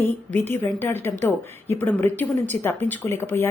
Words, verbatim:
విధి వెంటాడటంతో ఇప్పుడు మృత్యువు నుంచి తప్పించుకోలేకపోయారు.